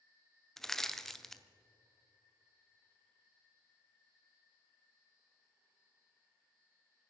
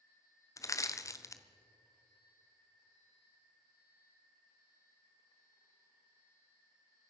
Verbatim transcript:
(no speech)